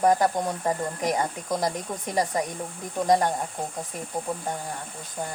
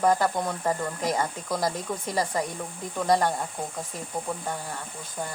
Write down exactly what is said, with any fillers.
bata pumunta doon kay ate ko, naligo sila sa ilog. Dito na lang ako kasi pupunta nga ako sa